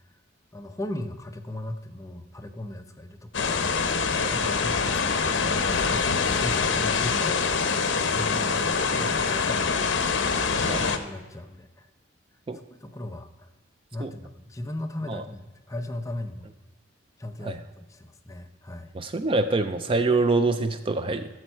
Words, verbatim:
あの本人が駆け込まなくても垂れ込んだやつがいるとか、そういうところはなんていうんだろう、自分のためだけじゃなくて会社のためにもちゃんとやることにしてますね。はい。まあ、それならやっぱりもう裁量労働制ちょっとが入る。